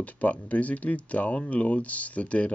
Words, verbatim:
button basically downloads the data